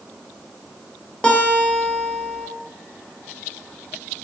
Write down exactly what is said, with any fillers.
(no speech)